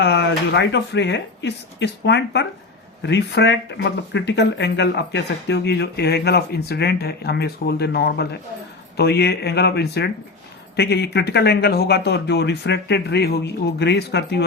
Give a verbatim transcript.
जो right of रे है इस इस पॉइंट पर रिफ्रैक्ट मतलब क्रिटिकल एंगल आप कह सकते हो कि जो एंगल ऑफ इंसिडेंट है हमें इसको बोलते हैं नॉर्मल है, तो ये एंगल ऑफ इंसिडेंट ठीक है, ये क्रिटिकल एंगल होगा तो जो रिफ्रैक्टेड रे होगी वो ग्रेस करती हुई